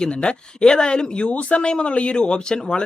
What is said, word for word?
കാണിക്കുന്നുണ്ട്. ഏതായാലും user name എന്നുള്ള ഈ ഒരു ഓപ്ഷൻ വളരെ